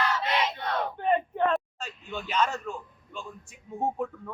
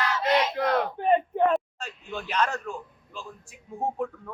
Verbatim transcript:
ಇವಾಗ ಯಾರಾದ್ರೂ ಇವಾಗ ಒಂದು ಚಿಕ್ಕ ಮಗು ಕೊಟ್ರು